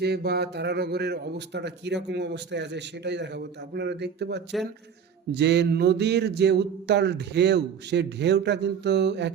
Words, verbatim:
যে বা তারানগরের অবস্থাটা কীরকম অবস্থায় আছে সেটাই দেখাবো। তো আপনারা দেখতে পাচ্ছেন যে নদীর যে উত্তাল ঢেউ, সে ঢেউটা কিন্তু